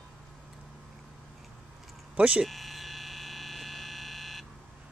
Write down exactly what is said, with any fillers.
Push it.